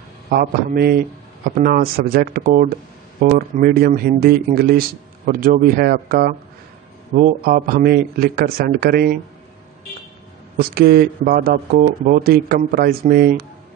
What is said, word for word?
आप हमें अपना सब्जेक्ट कोड और मीडियम हिंदी, इंग्लिश और जो भी है आपका वो आप हमें लिखकर सेंड करें। उसके बाद आपको बहुत ही कम प्राइस में